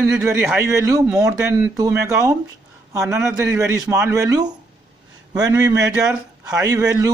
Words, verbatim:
is very high value, more than two mega ohms, and another is very small value. When we measure high value